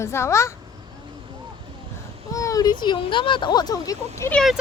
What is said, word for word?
무서워? 와, 우리 집 용감하다. 어, 저기 코끼리 열차